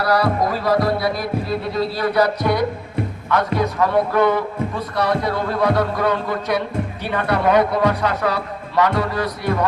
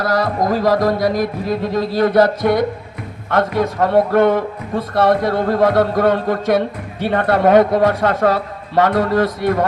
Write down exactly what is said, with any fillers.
তারা অভিবাদন জানিয়ে ধীরে ধীরে এগিয়ে যাচ্ছে। আজকে সমগ্র কুচকাওয়াজের অভিবাদন গ্রহণ করছেন দিনহাটা মহকুমার শাসক মাননীয় শ্রী